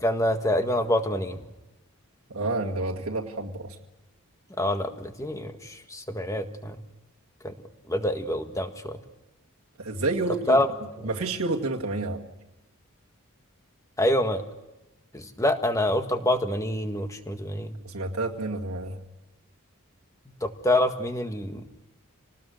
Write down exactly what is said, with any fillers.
كان تقريبا أربعة وثمانين. اه انت بعد كده بحبه اصلا. اه لا، بلاتيني مش في السبعينات يعني، كان بدأ يبقى قدام شوية. ازاي يورو طب تعرف. اتنين وتمانين؟ مفيش يورو اتنين وتمانين يا عم. ايوه ما... لا انا قلت أربعة وثمانين و اتنين وثمانين. سمعتها اتنين وتمانين. طب تعرف مين